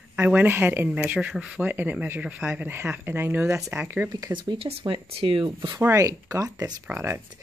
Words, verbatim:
I went ahead and measured her foot, and it measured a five and a half. And I know that's accurate because we just went to, before I got this product,